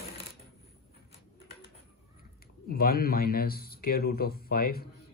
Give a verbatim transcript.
one minus square root of five